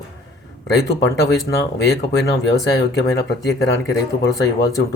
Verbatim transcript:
రైతు పంట వేసినా వేయకపోయినా వ్యవసాయ యోగ్యమైన ప్రతి ఎకరానికి రైతు భరోసా ఇవ్వాల్సి ఉంటుంది.